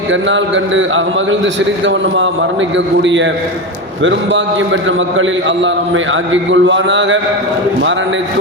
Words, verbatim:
கண்ணால் கண்டு அகமகிழ்ந்து சிரித்த வண்ணமாக மரணிக்கக்கூடிய பெரும்பாக்கியம் பெற்ற மக்களில் அல்லாஹ் நம்மை ஆக்கிக் கொள்வானாக. மரணித்து